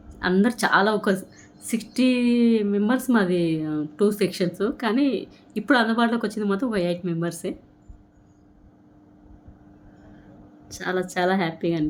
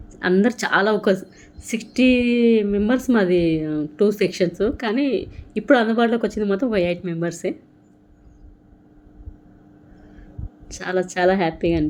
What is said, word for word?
అందరు చాలా ఒక సిక్స్టీ మెంబర్స్ మాది టూ సెక్షన్స్, కానీ ఇప్పుడు అందుబాటులోకి వచ్చింది మొత్తం ఒక ఎయిట్ మెంబర్సే. చాలా చాలా హ్యాపీగా అనిపిస్తుంది.